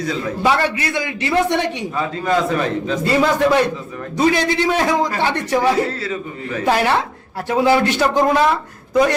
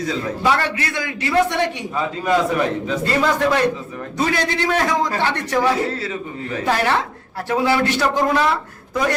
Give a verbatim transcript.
Diesel ভাই বাগা diesel ডিম আছে নাকি? হ্যাঁ ডিম আছে ভাই, ডিম আছে ভাই, দুইটাই ডিমে তা দিচ্ছে ভাই, এরকমই ভাই, তাই না? আচ্ছা বন্ধু আমি ডিস্টার্ব করব না। তো